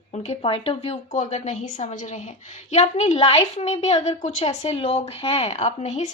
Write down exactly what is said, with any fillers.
उनके point of view को अगर नहीं समझ रहे हैं, या अपनी लाइफ में भी अगर कुछ ऐसे लोग हैं आप नहीं